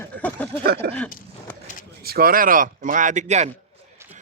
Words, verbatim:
Scorer oh, yung mga adik dyan.